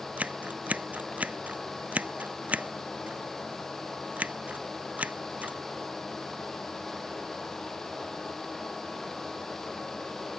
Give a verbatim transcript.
(no speech)